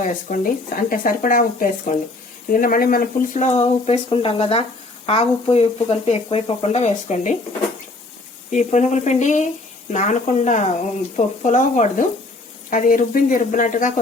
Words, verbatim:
వేసుకోండి, అంటే సరిపడా ఉప్పు వేసుకోండి. నిన్న మళ్ళీ మనం పులుసులో ఉప్పు వేసుకుంటాం కదా, ఆ ఉప్పు ఉప్పు కలిపి ఎక్కువైపోకుండా వేసుకోండి. ఈ పునుగుల పిండి నానకుండా పొలవకూడదు, అది రుబ్బింది రుబ్బినట్టుగా